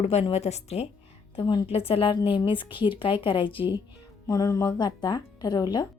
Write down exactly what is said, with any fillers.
बनवत असते. तर म्हटलं चला नेहमीच खीर काय करायची, म्हणून मग आता ठरवलं